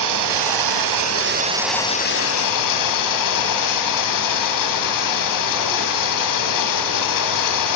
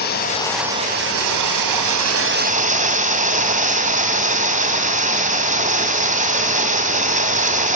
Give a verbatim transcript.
(no speech)